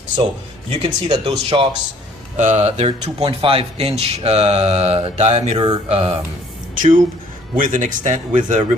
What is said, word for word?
So you can see that those chocks, uh, they're two point five inch uh, diameter um, tube with an extent with a